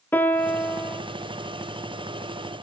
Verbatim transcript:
(no speech)